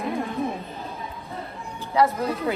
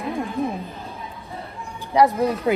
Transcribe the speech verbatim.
Mm-hmm. That's really pretty.